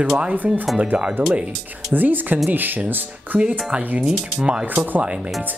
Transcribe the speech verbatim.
deriving from the Garda Lake. These conditions create a unique microclimate